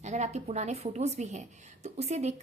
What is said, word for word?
अगर आपके पुराने फोटोज भी हैं तो उसे देख